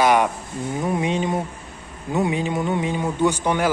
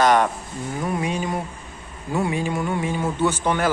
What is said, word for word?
a, no mínimo, no mínimo, no mínimo duas toneladas.